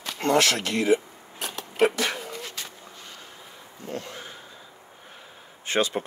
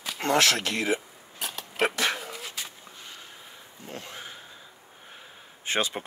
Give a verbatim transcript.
наша гиря. Ну, сейчас пока